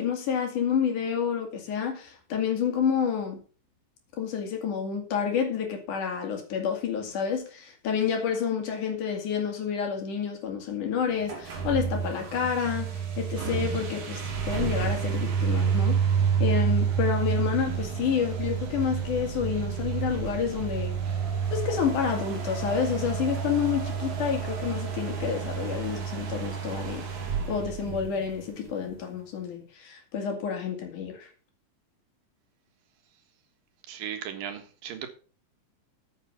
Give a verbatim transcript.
no sé, haciendo un video o lo que sea, también son como, ¿cómo se dice? Como un target de que para los pedófilos, ¿sabes? También ya por eso mucha gente decide no subir a los niños cuando son menores, o les tapa la cara, etcétera, porque pues pueden llegar a ser víctimas, ¿no? Eh, pero a mi hermana, pues sí, yo, yo creo que más que eso, y no salir a lugares donde, pues que son para adultos, ¿sabes? O sea, sigue estando muy chiquita y creo que no se tiene que desarrollar en esos entornos todavía, o desenvolver en ese tipo de entornos donde pues va pura gente mayor. Sí, cañón. Siento